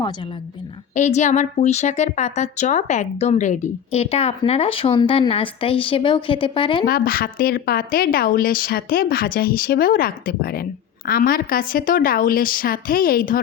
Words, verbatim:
মজা লাগবে না। এই যে আমার পুঁই শাকের পাতার চপ একদম রেডি। এটা আপনারা সন্ধ্যার নাস্তা হিসেবেও খেতে পারেন বা ভাতের পাতে ডাউলের সাথে ভাজা হিসেবেও রাখতে পারেন। আমার কাছে তো ডাউলের সাথে এই ধরনের